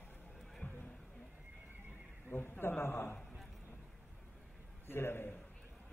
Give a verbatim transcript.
먹다마가 지라매요.